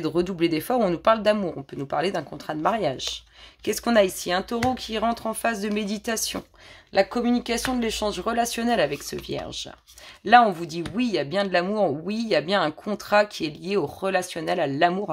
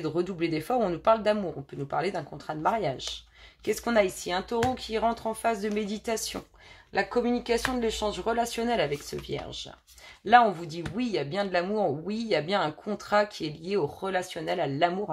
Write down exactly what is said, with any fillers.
de redoubler d'efforts, on nous parle d'amour. On peut nous parler d'un contrat de mariage. Qu'est-ce qu'on a ici? Un taureau qui rentre en phase de méditation. La communication de l'échange relationnel avec ce vierge. Là, on vous dit oui, il y a bien de l'amour. Oui, il y a bien un contrat qui est lié au relationnel, à l'amour.